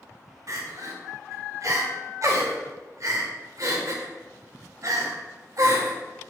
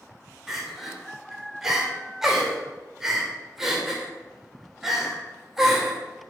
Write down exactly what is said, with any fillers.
(no speech)